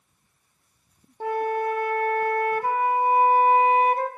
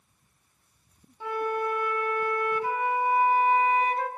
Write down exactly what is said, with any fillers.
(no speech)